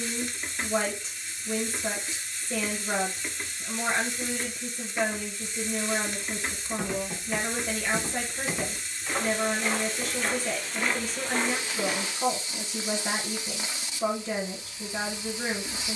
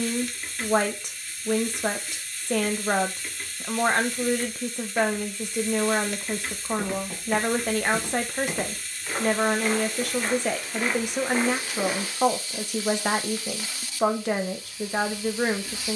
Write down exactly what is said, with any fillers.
white, windswept, sand-rubbed, a more unpolluted piece of bone existed nowhere on the coast of Cornwall, never with any outside person, never on any official visit had he been so unnatural and false as he was that evening. Bogdanovich was out of the room for